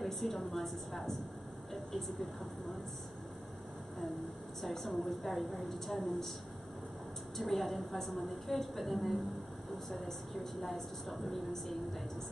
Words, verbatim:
Pseudomymiser's fat is a good compromise. Um, so if someone was very, very determined to re-identify someone they could, but then mm. also there's security layers to stop them even seeing the data.